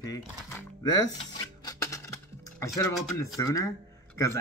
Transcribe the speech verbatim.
Okay, this, I should have opened it sooner, because